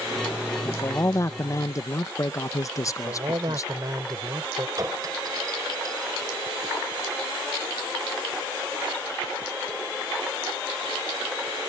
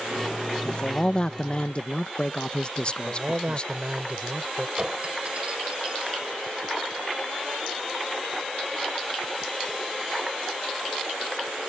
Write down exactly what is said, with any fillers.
For all that, the man did not break off his discourse. For all that, the man did not break